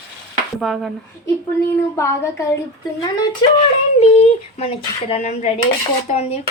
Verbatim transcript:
బాగా ఇప్పుడు నేను బాగా కలుపుతున్నాను చూడండి. మన చిత్రాన్నం రెడీ అయిపోతుంది.